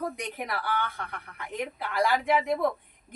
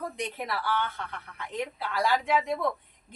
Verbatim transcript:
দেখে না, আহা হা হা হা, এর কালার যা দেবো,